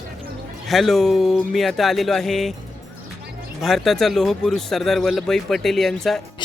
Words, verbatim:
hello, मी आता आलेलो आहे भारताचा लोहपुरुष सरदार वल्लभभाई पटेल यांचा